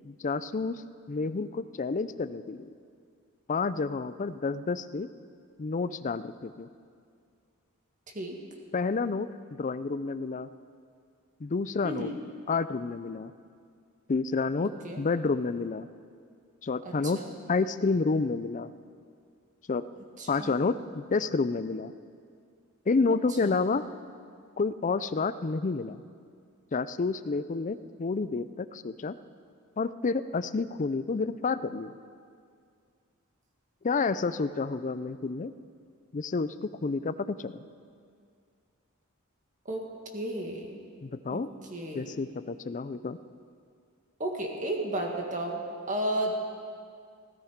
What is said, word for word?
जासूस मेहुल को चैलेंज करने के लिए पांच जगहों पर दस दस से नोट्स डाल रखे थे। ठीक। पहला नोट ड्राइंग रूम में मिला, दूसरा नोट आर्ट रूम में मिला, तीसरा नोट बेडरूम में मिला, चौथा अच्छा। नोट आइसक्रीम रूम में मिला, पांचवा नोट डेस्क रूम में मिला। इन नोटों अच्छा। के अलावा कोई और सुराग नहीं मिला। जासूस मेहुल ने थोड़ी देर तक सोचा और फिर असली खूनी को गिरफ्तार कर लिया। क्या ऐसा सोचा होगा मेहुल ने जिससे उसको खूनी का पता चला? ओके बताओ ओके कैसे पता चला होगा? ओके एक बात बताओ, आ,